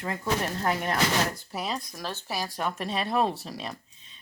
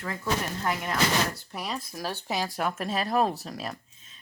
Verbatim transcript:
wrinkled and hanging out by its pants, and those pants often had holes in them.